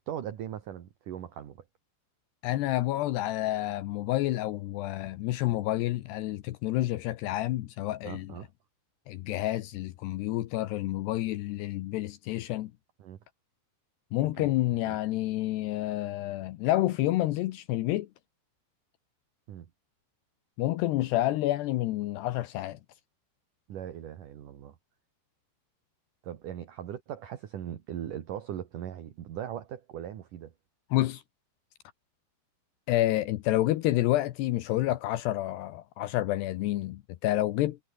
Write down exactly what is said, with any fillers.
تقعد قد ايه مثلا في يومك على الموبايل؟ انا بقعد على موبايل او آه، مش الموبايل، التكنولوجيا بشكل عام، سواء اه اه. ال- الجهاز، الكمبيوتر، الموبايل، البلاي ستيشن. مم. ممكن يعني آه، لو في يوم ما نزلتش من البيت مم. ممكن مش اقل يعني من عشر ساعات. لا اله الا الله. طب يعني حضرتك حاسس ان ال- التواصل الاجتماعي بتضيع وقتك ولا هي مفيدة؟ بص، آه انت لو جبت دلوقتي، مش هقول لك عشرة عشر بني ادمين، انت لو جبت